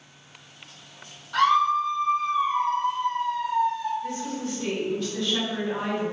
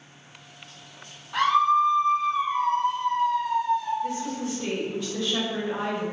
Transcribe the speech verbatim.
This was the state which the shepherd Ivan